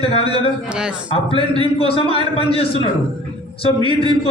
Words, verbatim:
కాదు కదా. Upline dream కోసం ఆయన పని చేస్తున్నాడు. సో మీ డ్రీమ్